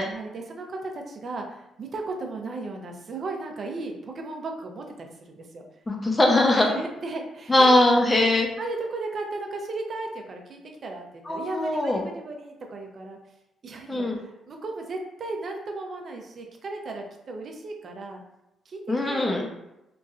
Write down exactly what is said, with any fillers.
でその方たちが見たこともないようなすごいなんかいいポケモンバッグを持ってたりするんですよ。それで「え、ああ、へえ。あれどこで買ったのか知りたい」って言うから「聞いてきたら」って言ったら「いや、無理無理無理おお。無理」とか言うから、いやいや、うん。向こうも絶対何とも思わないし、聞かれたらきっと嬉しいから聞いてうきなよっん。